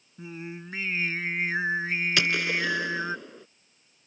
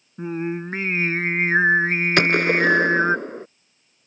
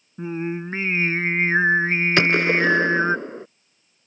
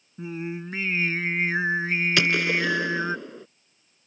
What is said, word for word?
(no speech)